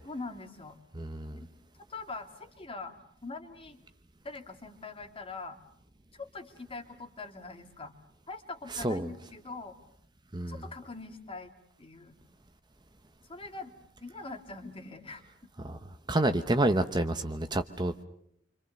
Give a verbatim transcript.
そうなんですよ。うん、例えば席が隣に誰か先輩がいたらちょっと聞きたいことってあるじゃないですか。大したことじゃないんですけど、うん、ちょっと確認したいっていう、それができなくなっちゃうんであ、かなり手間になっちゃいますもんね、チャット